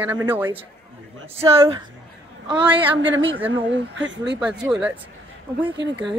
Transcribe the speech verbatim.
and I'm annoyed. So I am going to meet them all, hopefully by the toilet, and we're going to go